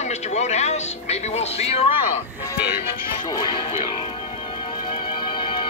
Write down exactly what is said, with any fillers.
Mister Wodehouse, maybe we'll see you around. I'm sure you will.